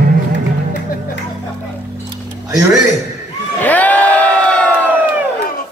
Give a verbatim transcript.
Are you ready?